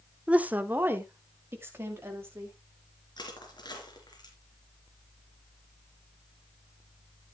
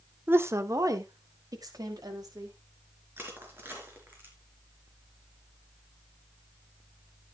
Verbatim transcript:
"The Savoy!" exclaimed Annesley.